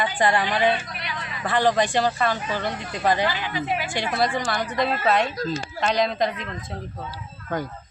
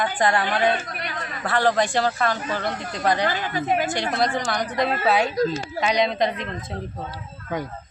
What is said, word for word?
বাচ্চারা আমার ভালোবাসে আমার খাওয়ান পরন দিতে পারে সেরকম একজন মানুষ যদি আমি পাই তাহলে আমি তার জীবন সঙ্গী করবো।